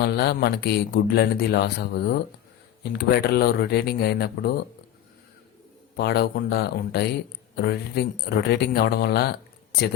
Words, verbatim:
వల్ల మనకి గుడ్లు అనేది లాస్ అవ్వదు. ఇంక్యుబేటర్లో రొటేటింగ్ అయినప్పుడు పాడవకుండా ఉంటాయి. రొటేటింగ్ రొటేటింగ్ అవడం వల్ల